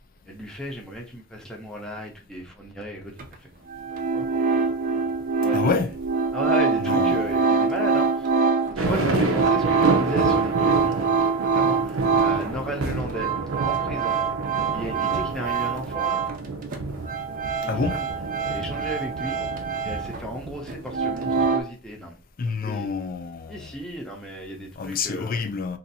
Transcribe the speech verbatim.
Elle lui fait, j'aimerais bien que tu me fasses l'amour là et tout, des fournirait, et l'autre il a fait. Ah ouais? Ah ouais, des trucs, euh, il est malade, hein. Moi, ça me fait penser à ce que je disais sur les prisons, notamment euh, Nora Lelandais, en prison. Il, il dit qu'il a eu un enfant. Hein. Ah bon? Elle a échangé avec lui et elle s'est fait engrosser par cette monstruosité. Non. Non. Ici, non mais il y a des trucs. Oh, mais c'est euh... horrible.